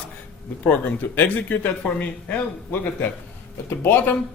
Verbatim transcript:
the program to execute that for me, and look at that. At the bottom,